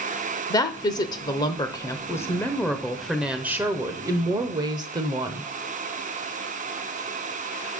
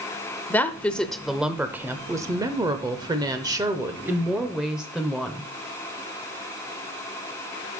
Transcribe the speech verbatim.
That visit to the lumber camp was memorable for Nan Sherwood in more ways than one.